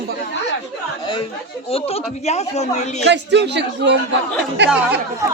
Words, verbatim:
Отут в'язаний літній. Костюмчик бомба. Да.